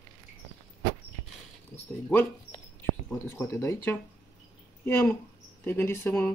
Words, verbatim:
Asta e gol și se poate scoate de aici. Ia mă, te-ai gândit să mă